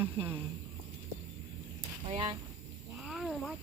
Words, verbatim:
พอยังยังหมด